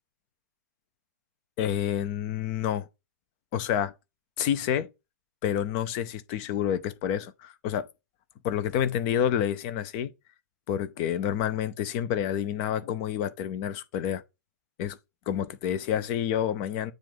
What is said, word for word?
Eh, no. O sea, sí sé, pero no sé si estoy seguro de que es por eso. O sea, por lo que tengo entendido, le decían así porque normalmente siempre adivinaba cómo iba a terminar su pelea. Es como que te decía así, yo mañana.